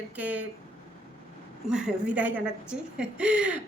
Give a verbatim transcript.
কে বিদায় জানাচ্ছি।